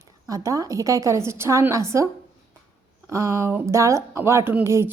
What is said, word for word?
आता हे काय करायचं, छान असं डाळ वाटून घ्यायची.